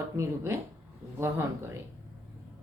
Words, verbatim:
পত্নী রূপে গ্রহণ করে।